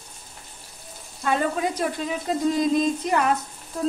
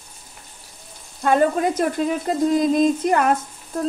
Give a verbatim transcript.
ভালো করে চটকে চটকে ধুয়ে নিয়েছি। আস্ত